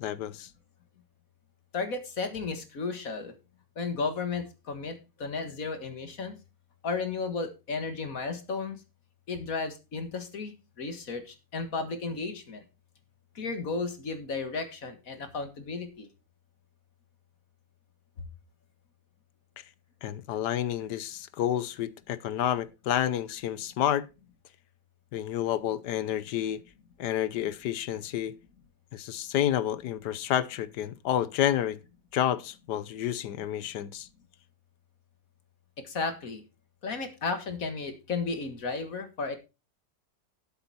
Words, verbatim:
levels. Target setting is crucial. When governments commit to net zero emissions or renewable energy milestones, it drives industry, research, and public engagement. Clear goals give direction and accountability. And aligning these goals with economic planning seems smart. Renewable energy, energy efficiency, and sustainable infrastructure can all generate jobs while reducing emissions. Exactly. Climate action can be, can be a driver for